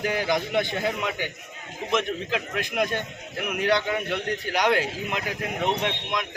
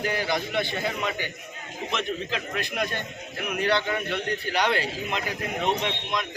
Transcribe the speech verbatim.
રાજુલા શહેર માટે ખૂબ જ વિકટ પ્રશ્ન છે, એનું નિરાકરણ જલ્દીથી લાવે એ માટે થઈને રઘુભાઈ ખુમાણ